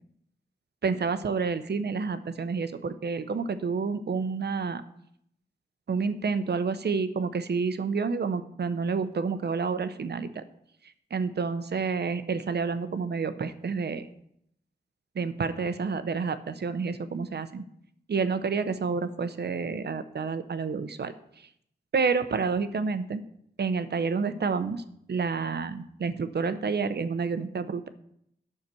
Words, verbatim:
pensaba sobre el cine, las adaptaciones y eso, porque él como que tuvo un- una, un intento, algo así, como que sí hizo un guión y como que no le gustó como quedó la obra al final y tal. Entonces, él sale hablando como medio pestes de, de en parte de esas, de las adaptaciones y eso, cómo se hacen. Y él no quería que esa obra fuese adaptada al, al audiovisual. Pero paradójicamente, en el taller donde estábamos, la, la instructora del taller, que es una guionista bruta,